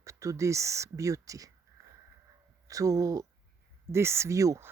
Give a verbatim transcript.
to this beauty, to this view